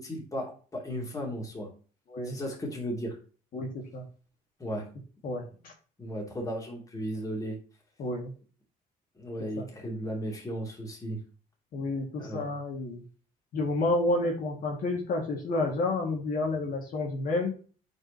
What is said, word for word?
aussi pas, pas une femme en soi. C'est Oui, ça ce que tu veux dire. oui, c'est ça. Ouais, Ouais, ouais, trop d'argent peut isoler. oui, c'est Ouais, il ça. crée de la méfiance aussi. Oui, tout Euh, ça. et Du moment où on est concentré jusqu'à chercher l'argent en oubliant les relations humaines,